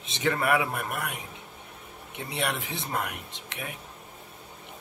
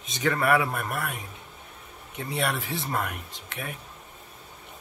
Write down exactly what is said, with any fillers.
Just get him out of my mind. Get me out of his mind, okay?